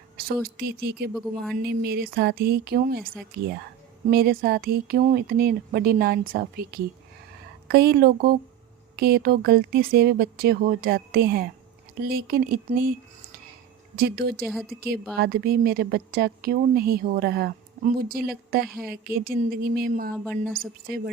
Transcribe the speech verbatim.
सोचती थी कि भगवान ने मेरे साथ ही क्यों ऐसा किया, मेरे साथ ही क्यों इतनी बड़ी नाइंसाफ़ी की। कई लोगों के तो गलती से भी बच्चे हो जाते हैं, लेकिन इतनी जिद्दोजहद के बाद भी मेरे बच्चा क्यों नहीं हो रहा। मुझे लगता है कि ज़िंदगी में माँ बनना सबसे बड़ा